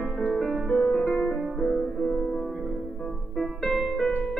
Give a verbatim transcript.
(no speech)